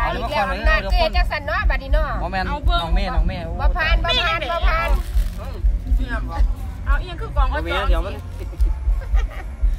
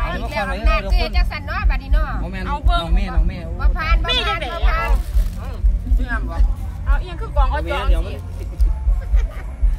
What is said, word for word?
เอาเดี๋ยวมาความเลยเราเดี๋ยวคนจะสั่นเนาะบัดนี้เนาะโมเมนต์น้องแม่น้องแม่บ่ผ่านบ่ผ่านบ่ผ่านเอาเอียงคือกล่องเอาเดี๋ยวมัน